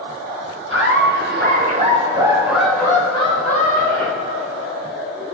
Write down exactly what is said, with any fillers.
(no speech)